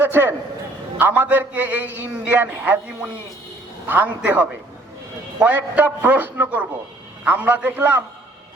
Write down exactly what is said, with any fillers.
আমাদেরকে এই Indian hegemony ভাঙতে হবে। কয়েকটা প্রশ্ন করব। আমরা দেখলাম